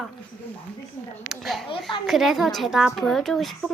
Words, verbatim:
그래서 제가 보여주고 싶은